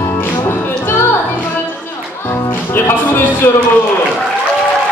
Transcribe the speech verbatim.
예, 박수 보내주십시오, 여러분.